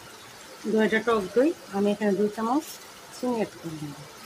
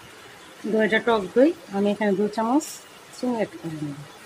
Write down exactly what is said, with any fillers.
দইটা টক দই, আমি এখানে দুই চামচ চিনি অ্যাড করে নেব।